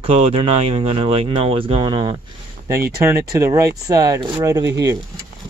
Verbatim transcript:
code, they're not even gonna like know what's going on. Then you turn it to the right side, right over here.